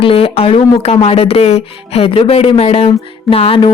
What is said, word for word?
ಅಳು ಮುಖ ಮಾಡಿದ್ರೆ, ಹೆದರಬೇಡಿ ಮೇಡಮ್, ನಾನು